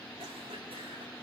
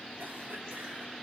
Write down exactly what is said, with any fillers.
(no speech)